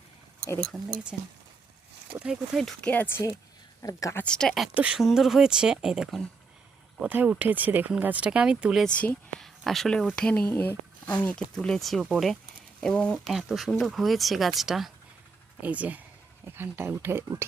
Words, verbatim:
এই দেখুন, দেখেছেন কোথায় কোথায় ঢুকে আছে। আর গাছটা এত সুন্দর হয়েছে, এই দেখুন কোথায় উঠেছে। দেখুন গাছটাকে আমি তুলেছি, আসলে ওঠেনি, আমি একে তুলেছি ওপরে, এবং এত সুন্দর হয়েছে গাছটা। এই যে এখানটায় উঠে উঠে